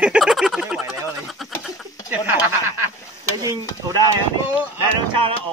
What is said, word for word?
ไม่ไหวแล้วเลยจะยิงเขาได้ครับได้รสชาติแล้ว